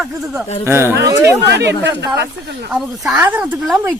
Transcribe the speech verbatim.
அவங்க சாதனத்துக்கு எல்லாம் போய்